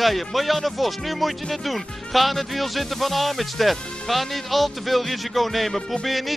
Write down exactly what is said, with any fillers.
Marianne Vos, nu moet je het doen. Ga aan het wiel zitten van Armitstedt. Ga niet al te veel risico nemen. Probeer niet